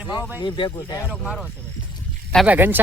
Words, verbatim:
માવો ભાઈ ભેગું થાય મારો છે ભાઈ. હવે ઘનશ્યામ